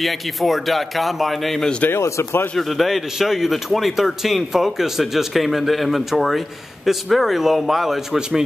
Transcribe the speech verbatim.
Yankee Ford dot com. My name is Dale. It's a pleasure today to show you the twenty thirteen Focus that just came into inventory. It's very low mileage, which means